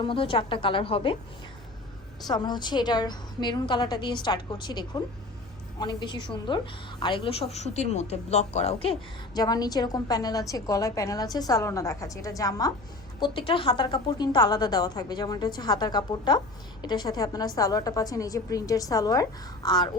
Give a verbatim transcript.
এর মধ্যে চারটা কালার হবে। সো আমরা হচ্ছে এটার মেরুন কালারটা দিয়ে স্টার্ট করছি। দেখুন অনেক বেশি সুন্দর, আর এগুলো সব সুতির মধ্যে ব্লক করা। ওকে, জামার নিচে এরকম প্যানেল আছে, গলায় প্যানেল আছে, সালোয়ারটা দেখাচ্ছি। এটা জামা, প্রত্যেকটার হাতার কাপড় কিন্তু আলাদা দেওয়া থাকবে। যেমন এটা হচ্ছে হাতার কাপড়টা, এটার সাথে আপনারা সালোয়ারটা পাচ্ছেন, এই যে প্রিন্টের সালোয়ার, আর